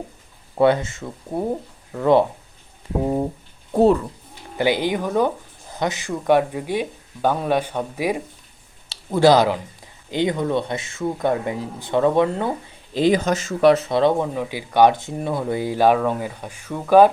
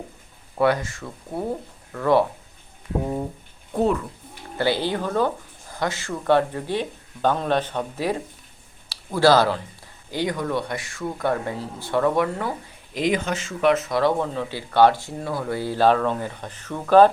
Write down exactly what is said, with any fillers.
কয়হস্যকু র পুকুর। তাহলে এই হলো হস্যকার যোগে বাংলা শব্দের উদাহরণ। এই হলো হস্যকার স্বরবর্ণ। এই হস্যকার স্বরবর্ণটির কার চিহ্ন হলো এই লাল রঙের হস্যকার।